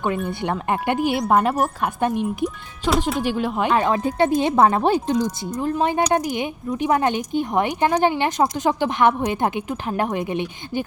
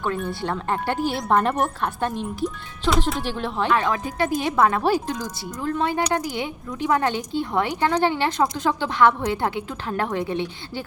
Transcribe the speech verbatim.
করে নিয়েছিলাম। একটা দিয়ে বানাবো খাস্তা নিমকি ছোট ছোট যেগুলো হয়, আর অর্ধেকটা দিয়ে বানাবো একটু লুচি। রুল ময়দাটা দিয়ে রুটি বানালে কি হয় কেন জানি না শক্ত শক্ত ভাব হয়ে থাকে একটু ঠান্ডা হয়ে গেলে। যে